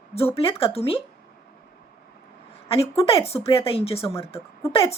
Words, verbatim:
झोपलेत का तुम्ही? आणि कुठे आहेत सुप्रियाताईंचे समर्थक? कुठे आहेत